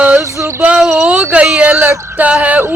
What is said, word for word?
सुबह हो गई है लगता है।